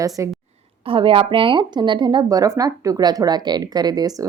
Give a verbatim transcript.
હવે આપણે અહીંયા ઠંડા ઠંડા બરફના ટુકડા થોડાક એડ કરી દઈશું।